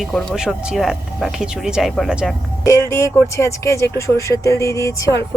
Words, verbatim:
করব সবজি ভাত বা খিচুড়ি যাই বলা যাক। তেল দিয়ে করছি আজকে, যে একটু সরষের তেল দিয়ে দিয়েছি অল্প